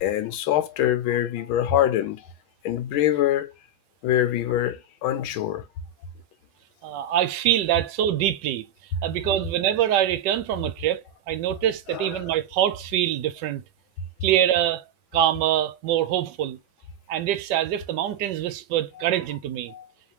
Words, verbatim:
and softer where we were hardened, and braver where we were unsure. Uh, I feel that so deeply uh, because whenever I return from a trip, I notice that even my thoughts feel different, clearer, calmer, more hopeful. And it's as if the mountains whispered courage into me.